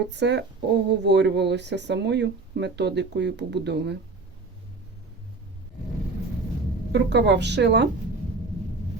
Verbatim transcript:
Це оговорювалося самою методикою побудови. Рукава вшила.